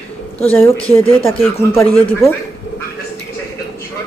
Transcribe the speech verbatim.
তো যাই হোক খেয়ে দিয়ে তাকে ঘুম পাড়িয়ে দিব।